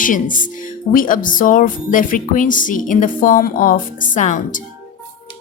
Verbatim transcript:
we absorb their frequency in the form of sound.